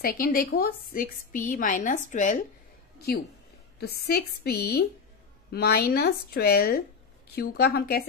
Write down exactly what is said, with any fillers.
second देखो six P minus twelve Q, तो six P minus twelve Q का हम कैसे